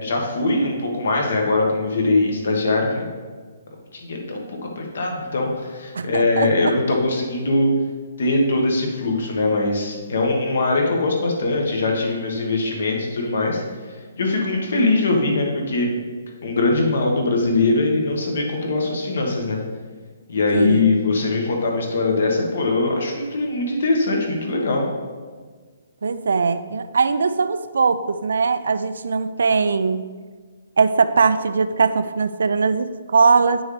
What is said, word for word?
Já fui um pouco mais, né? Agora, como eu virei estagiário, né? O dinheiro está um pouco apertado, então é, eu estou conseguindo ter todo esse fluxo, né? Mas é um- uma área que eu gosto bastante, já tive meus investimentos e tudo mais. E eu fico muito feliz de ouvir, né? Porque um grande mal do brasileiro é ele não saber controlar suas finanças, né? E aí É, você me contar uma história dessa, pô, eu acho muito, muito interessante, muito legal. pois é. Ainda somos poucos, né? A gente não tem essa parte de educação financeira nas escolas.